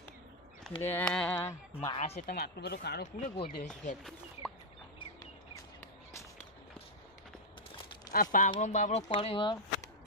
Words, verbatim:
લે માસે તમે આટલું બધું ખાણું કોને ગોધ્યો છે? આ પાવડો બાવડો પડ્યો